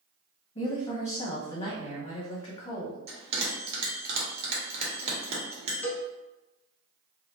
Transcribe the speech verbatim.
Merely for herself, the nightmare might have left her cold.